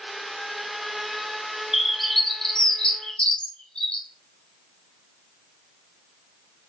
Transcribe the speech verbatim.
(no speech)